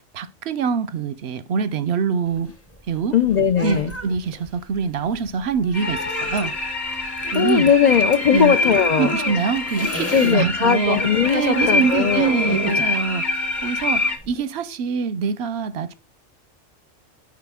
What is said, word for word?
박근영 그 이제 오래된 연로 배우 음 네 네네. 분이 계셔서 그분이 나오셔서 한 얘기가 있었어요. 어 그분이 네네. 어 본 것 네. 어 같아요. 보셨나요? 그 이제 네네. 다 나와서 네 정리하셨다고. 하셨는데 네 네. 맞아요. 그래서 이게 사실 내가 나